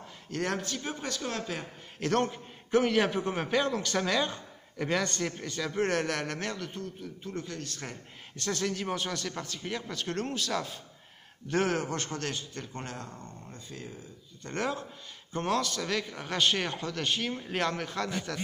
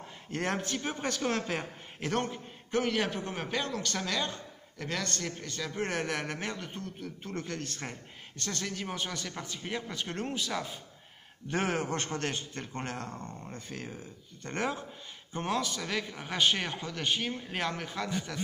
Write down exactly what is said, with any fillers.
Il est un petit peu presque comme un père. Et donc, comme il est un peu comme un père, donc sa mère, eh bien, c'est un peu la, la, la mère de tout, de, tout le clan d'Israël. Et ça, c'est une dimension assez particulière parce que le Moussaf de Rosh Chodesh, tel qu'on l'a fait euh, tout à l'heure, commence avec Racher Chodashim Le'amecha Natat.